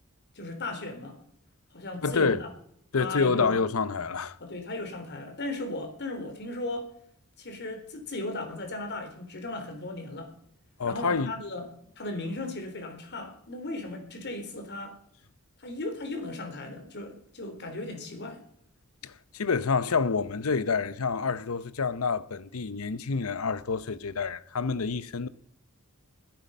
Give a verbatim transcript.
就是大选嘛，好像啊，对自由党对，自由党又他又上台了。啊，对，他又上台了。但是我但是我听说，其实自自由党在加拿大已经执政了很多年了，哦，然后呢，他已他的他的名声其实非常差。那为什么这这一次他他又他又能上台呢？就就感觉有点奇怪。基本上像我们这一代人，像二十多岁加拿大本地年轻人，二十多岁这一代人，他们的一生